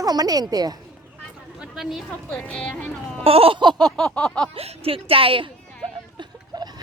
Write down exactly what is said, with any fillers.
ของมันเองเต๋อวันนี้เขาเปิดแอร์ให้น้องโอ้ถึกใจ